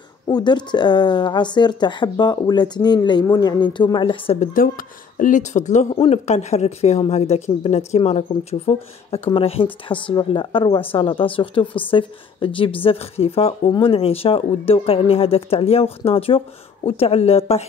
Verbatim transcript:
ودرت آه عصير تاع حبه ولا تنين ليمون، يعني نتوما على حسب الذوق اللي تفضلوه. ونبقى نحرك فيهم هكذا كيما البنات كيما راكم تشوفوا. راكم رايحين تتحصلوا على اروع سلطه، سورتو في الصيف تجي بزاف خفيفه ومنعشه، والذوق يعني هذاك تاع الياوخت ناتور وتاع الطحين